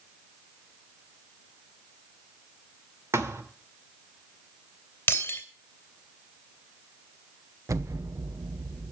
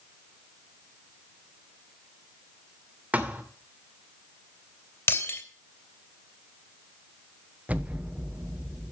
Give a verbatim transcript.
(no speech)